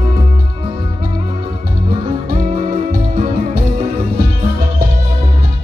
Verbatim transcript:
(no speech)